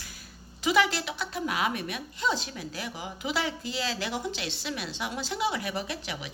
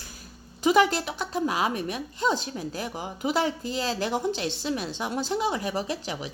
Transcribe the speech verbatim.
두 달 뒤에 똑같은 마음이면 헤어지면 되고, 두 달 뒤에 내가 혼자 있으면서 한번 생각을 해보겠죠. 그죠?